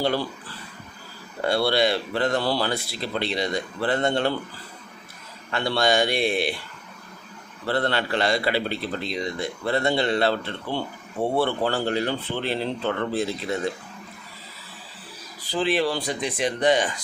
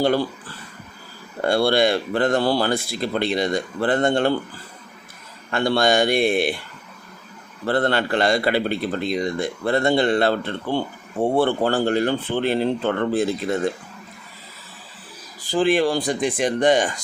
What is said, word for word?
ங்களும் ஒரு விரதமும் அனுஷ்டிக்கப்படுகிறது. விரதங்களும் அந்த மாதிரி விரத நாட்களாக கடைபிடிக்கப்படுகிறது. விரதங்கள் எல்லாவற்றிற்கும் ஒவ்வொரு கோணங்களிலும் சூரியனின் தொடர்பு இருக்கிறது. சூரிய வம்சத்தை சேர்ந்த